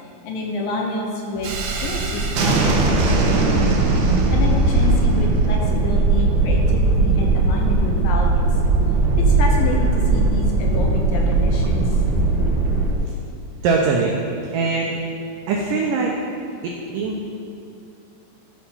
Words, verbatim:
and a millennials with experiences, and then Gen Z with flexibility, creativity, and alignment with values. It's fascinating to see these evolving definitions. Totally. And I feel like it in